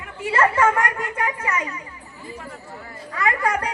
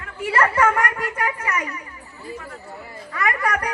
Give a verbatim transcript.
তিলক তোমার বিচার চাই। আর কবে